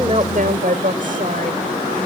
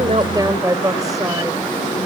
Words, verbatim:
Knelt down by Buck's side.